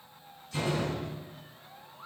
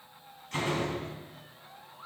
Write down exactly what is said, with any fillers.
(no speech)